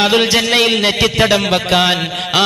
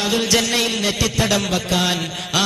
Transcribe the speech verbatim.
റിയാദുൽ ജന്നയിൽ നെറ്റിത്തടം വെക്കാൻ